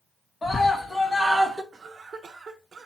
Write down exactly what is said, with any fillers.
Astronauta!